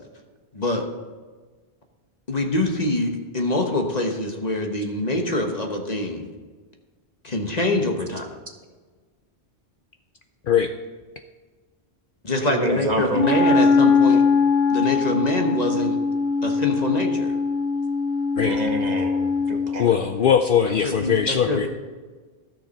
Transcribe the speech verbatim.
but we do see in multiple places where the nature of, of a thing can change over time. Right. Just like the nature of man, at some point, the nature of man wasn't a sinful nature. Right. Well, well, for yeah, for a very short period.